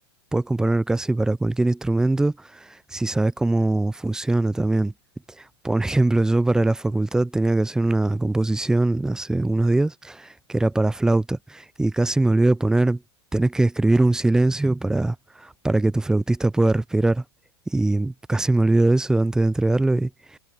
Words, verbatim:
Puedes componer casi para cualquier instrumento si sabes cómo funciona también. Por ejemplo, yo para la facultad tenía que hacer una composición hace unos días que era para flauta y casi me olvidé de poner, tenés que escribir un silencio para, para que tu flautista pueda respirar y casi me olvidé de eso antes de entregarlo y,